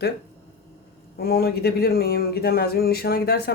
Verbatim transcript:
Ama ona gidebilir miyim, gidemez miyim? Nişana gidersem